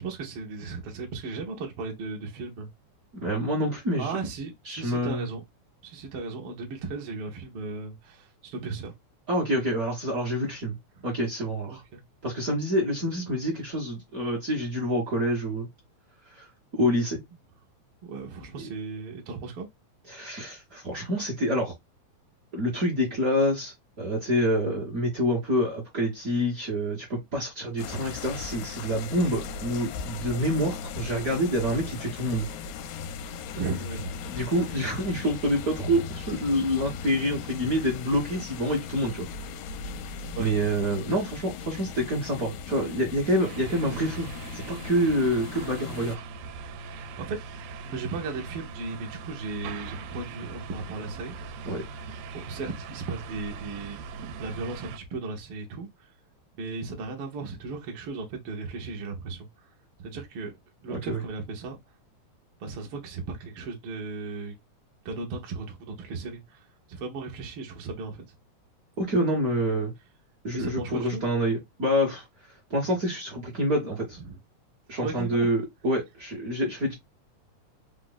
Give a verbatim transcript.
Je pense que c'est des extraits de la série parce que j'ai jamais entendu parler de, de film. Mais moi non plus, mais je, Ah si, si, je si, t'as me. raison. Si, si, t'as raison. En deux mille treize, il y a eu un film euh, Snowpiercer. Ah, ok, ok, alors, c'est- alors j'ai vu le film. Ok, c'est bon alors. Ok. Parce que ça me disait, le synopsis me disait quelque chose, euh, tu sais, j'ai dû le voir au collège ou, ou au lycée. Ouais, franchement, c'est. Et t'en penses quoi? Franchement, c'était. Alors, le truc des classes, euh, tu sais, euh, météo un peu apocalyptique, euh, tu peux pas sortir du train, et cetera. C'est c'est de la bombe. Ou de mémoire, quand j'ai regardé, il y avait un mec qui tuait tout le monde. Ouais. Du coup, du coup, je comprenais pas trop l'intérêt, entre guillemets, d'être bloqué si vraiment il tue tout le monde, tu vois. Ouais. Mais euh, non, franchement, franchement, c'était quand même sympa. Tu vois, il y a, il y a quand même, il y a quand même un vrai fond. C'est pas que, euh, que bagarre, bagarre. En fait, moi, j'ai pas regardé le film, j'ai- mais du coup, j'ai j'ai mon point de vue par rapport à la série. Ouais. Bon, certes, il se passe des, des- de la violence un petit peu dans la série et tout, mais ça n'a rien à voir, c'est toujours quelque chose en fait de réfléchi, j'ai l'impression. C'est-à-dire que Ok, l'auteur, ouais. quand il a fait ça, bah, ça se voit que c'est pas quelque chose de d'anodin que je retrouve dans toutes les séries. C'est vraiment réfléchi et je trouve ça bien en fait. Ok, non, mais euh, Et je, ça te je mange quoi, pourrais tu vois? jeter un œil. Bah, pff, pour l'instant, tu sais, je suis sur Breaking Bad, en fait. Je suis en train Breaking Bad? de. Ouais, je- j'ai- je fais